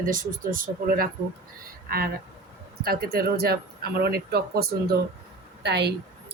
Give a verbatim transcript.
এদের সুস্থ সফল রাখুক। আর কালকে তো রোজা, আমার অনেক টক পছন্দ, তাই